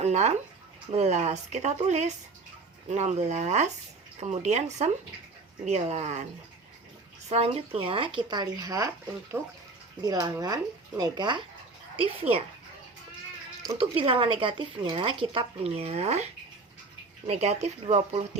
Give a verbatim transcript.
enam belas. Kita tulis enam belas, kemudian sembilan. Selanjutnya kita lihat untuk bilangan negatifnya. Untuk bilangan negatifnya kita punya negatif dua puluh tiga